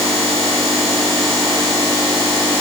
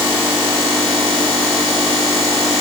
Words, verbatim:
(no speech)